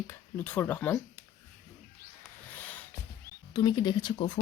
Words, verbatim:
লুৎফর রহমান। তুমি কি দেখেছো কফু?